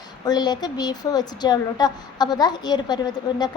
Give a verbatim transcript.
ഉള്ളിലേക്ക് ബീഫ് വെച്ചിട്ടേ ഉള്ളൂ കേട്ടോ. അപ്പോൾ ഇതാ ഈ ഒരു പരുവത്തിൽ